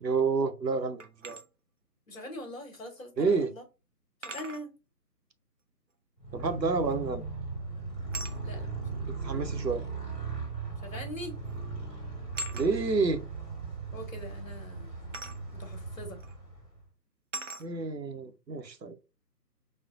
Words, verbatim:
يوه لا غني مش دعوة. مش هغني والله، خلاص خلاص ليه؟ والله مش هغني انا. طب هبدأ انا وبعدين غني. لا تتحمسي شوية. مش هغني. ليه؟ هو كده انا متحفظة. ماشي طيب.